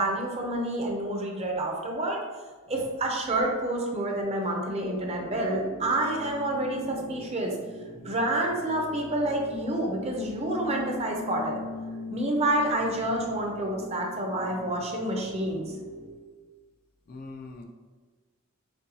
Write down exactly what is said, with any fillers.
value for money and no regret afterward. If a shirt costs more than my monthly internet bill, I am already suspicious. Brands love people like you because you romanticize cotton. Meanwhile, I just want clothes that survive washing machines.